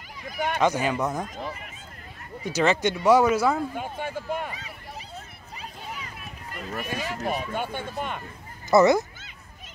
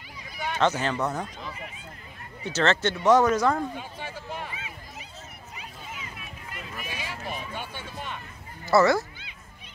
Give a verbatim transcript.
That was a handball, no? He directed the ball with his arm? Outside the box. The reference should be a screen. Outside the box. Oh, really?